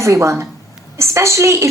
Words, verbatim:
everyone, especially if